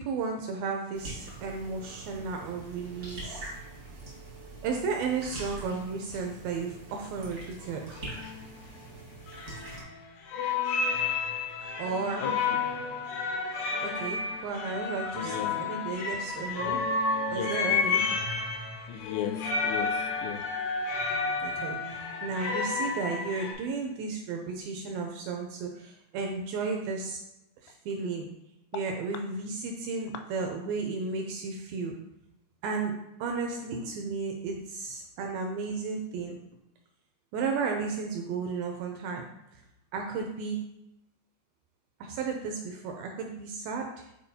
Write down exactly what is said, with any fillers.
Who want to have this emotional release. Is there any song of recent that you've often repeated? Or okay, go ahead, like to sing any day, yes or no? Is there any? Yes, yes, yes. Okay. Now you see that you're doing this repetition of song to enjoy this feeling. You're revisiting the way it makes you feel. And honestly, to me, it's an amazing thing. Whenever I listen to Golden Often Time, I could be, I've said it this before, I could be sad,